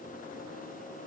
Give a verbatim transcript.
(no speech)